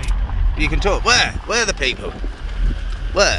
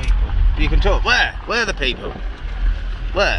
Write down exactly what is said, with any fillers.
You can talk. Where? Where are the people? Where?